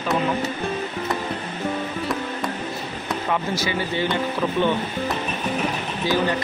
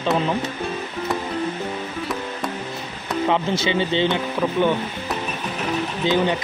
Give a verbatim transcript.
ఉన్నాం. ప్రార్థన చేయండి. దేవుని యొక్క కృపలో దేవుని యొక్క